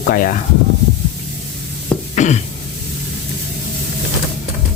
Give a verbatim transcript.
Kaya